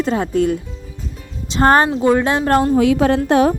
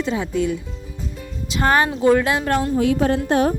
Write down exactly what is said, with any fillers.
राहतील. छान golden brown होईपर्यंत